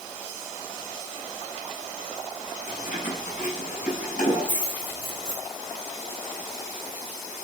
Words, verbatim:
(no speech)